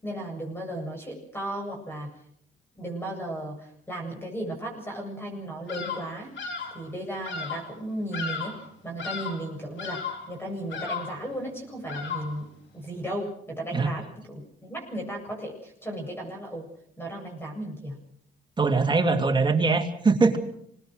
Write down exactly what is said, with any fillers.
Nên là đừng bao giờ nói chuyện to, hoặc là đừng bao giờ làm những cái gì mà phát ra âm thanh nó lớn quá. Thì đây ra người ta cũng nhìn mình ấy, mà người ta nhìn mình kiểu như là người ta nhìn người ta đánh giá luôn ấy, chứ không phải là nhìn gì đâu. Người ta đánh giá, mắt người ta có thể cho mình cái cảm giác là ồ, nó đang đánh giá mình kìa. Tôi đã thấy và tôi đã đánh giá.